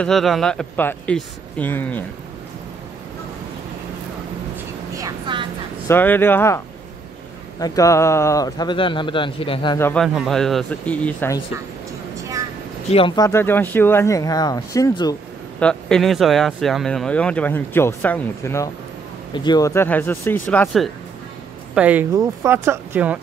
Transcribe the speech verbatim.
这车来到一百一十一年十二月六号，那个台北站台北站七点三十分，红牌车是一一三四。基隆发这地方修安线，看啊，新竹的一零手呀，实际上没什么用，这把线九三五千哦。以及我这台是 C 十八次北湖发车，基隆